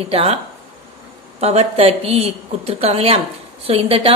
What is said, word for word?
theta power thirty கொடுத்திருக்காங்க இல்லையா. So இந்த term